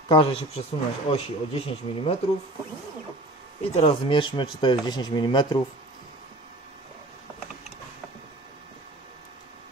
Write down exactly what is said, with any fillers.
Każe się przesunąć osi o dziesięć milimetrów. I teraz zmierzmy, czy to jest dziesięć milimetrów.